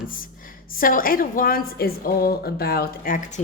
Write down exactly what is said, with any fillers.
So Eight of Wands is all about acting